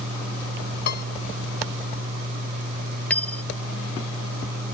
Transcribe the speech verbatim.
(no speech)